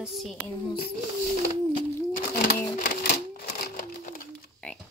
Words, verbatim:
Let's see, and who's in there? Alright.